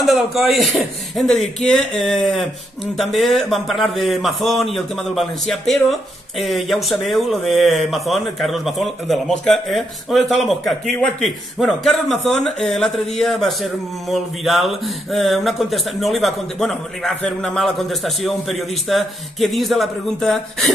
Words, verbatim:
d'Alcoi hem de dir que eh, també vam parlar de Mazón i el tema del valencià, però eh, ja ho sabeu, lo de Mazón, Carlos Mazón, el de la mosca, eh? On està la mosca? Aquí o aquí? Bueno, Carlos Mazón eh, l'altre dia va ser molt viral, eh, una contestació, no li va contestar, bueno, li va fer una mala contestació a un periodista que dins de la pregunta